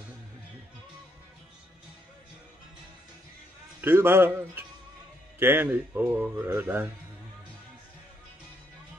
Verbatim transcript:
Too much candy for a dime.